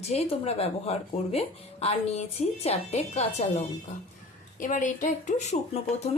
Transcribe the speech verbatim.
যেই তোমরা ব্যবহার করবে। আর নিয়েছি চারটে কাঁচা লঙ্কা। এবার এটা একটু শুকনো প্রথমে